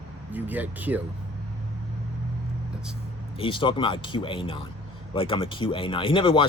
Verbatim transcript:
you get Q. That's... He's talking about a QAnon. Like, I'm a QAnon. He never watched